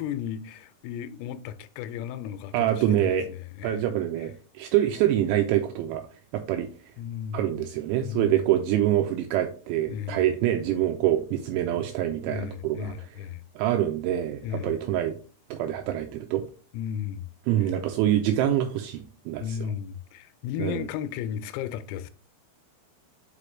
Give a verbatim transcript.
ふうに思ったきっかけが何なのか。あ、あとね、あやっぱりね、一人一人になりたいことがやっぱりあるんですよね。それでこう自分を振り返って変え、ね、自分をこう見つめ直したいみたいなところがあるんで、やっぱり都内とかで働いてると、うんうん、なんかそういう時間が欲しいんですよ。うん、人間関係に疲れたってやつ